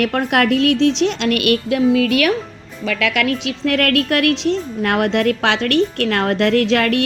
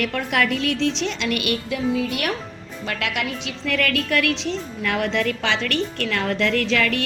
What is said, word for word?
એ પણ કાઢી લીધી છે અને એકદમ મીડિયમ બટાકાની ચિપ્સને રેડી કરી છે, ના વધારે પાતળી કે ના વધારે જાડી